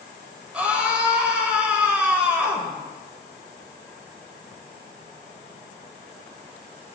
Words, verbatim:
(no speech)